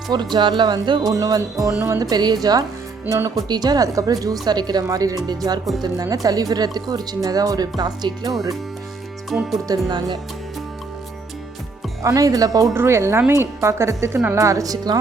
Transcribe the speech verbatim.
ஒரு ஜாரில் வந்து ஒன்று வந் ஒன்று வந்து பெரிய ஜார், இன்னொன்று குட்டி ஜார், அதுக்கப்புறம் ஜூஸ் அரைக்கிற மாதிரி ரெண்டு ஜார் கொடுத்துருந்தாங்க. தள்ளி விடுறதுக்கு ஒரு சின்னதாக ஒரு பிளாஸ்டிக்கில் ஒரு ஸ்பூன் கொடுத்துருந்தாங்க. ஆனால் இதில் பவுட்ரு எல்லாமே பார்க்குறதுக்கு நல்லா அரைச்சிக்கலாம்.